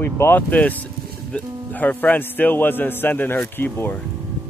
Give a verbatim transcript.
We bought this, her friend still wasn't sending her keyboard.